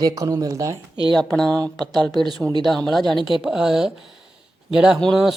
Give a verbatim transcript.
ਦੇਖਣ ਨੂੰ ਮਿਲਦਾ ਹੈ। ਇਹ ਆਪਣਾ ਪੱਤਾ ਲਪੇਟ ਸੁੰਡੀ ਦਾ ਹਮਲਾ, ਜਾਣੀ ਕਿ ਜਿਹੜਾ ਹੁਣ